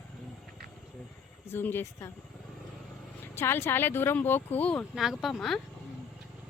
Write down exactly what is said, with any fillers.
Zoom చేస్తా. చాలా చాలా దూరం పోకు నాగపామా.